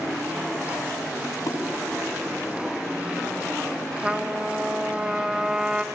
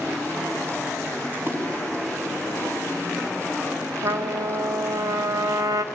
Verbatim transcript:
(no speech)